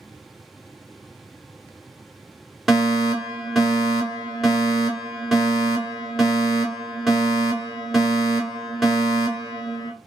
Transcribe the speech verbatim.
(no speech)